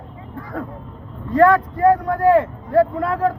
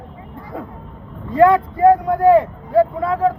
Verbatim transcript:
याच केस मध्ये एक गुन्हागर